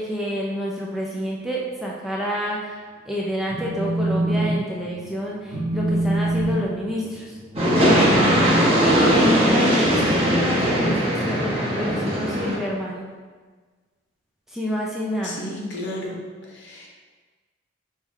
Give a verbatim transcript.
que nuestro presidente sacara eh, delante de todo Colombia en televisión lo que están haciendo los ministros. Si no hace nada. Sí, claro.